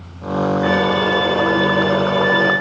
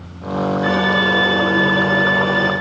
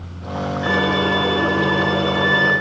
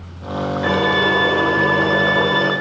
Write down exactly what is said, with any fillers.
(no speech)